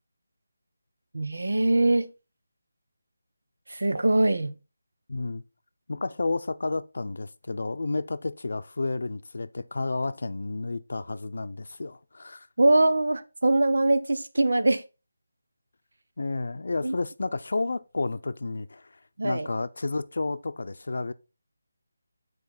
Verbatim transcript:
ええ、すごい。うん。昔は大阪だったんですけど、埋め立て地が増えるにつれて香川県抜いたはずなんですよ。おー、そんな豆知識まで。ええ、いや、それなんか小学校の時になんはい。か地図帳とかで調べ